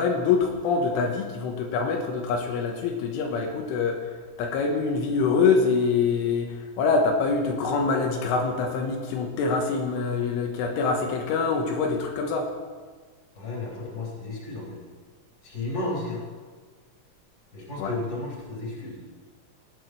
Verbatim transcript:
d'autres pans de ta vie qui vont te permettre de te rassurer là-dessus et de te dire bah écoute, euh, tu as quand même eu une vie heureuse et voilà, tu n'as pas eu de grandes maladies graves dans ta famille qui ont terrassé, une, qui a terrassé quelqu'un ou tu vois des trucs comme ça. Ouais, mais après pour moi c'est des excuses en fait. Ce qui est humain aussi. Hein. Mais je pense ouais. que notamment je trouve des excuses.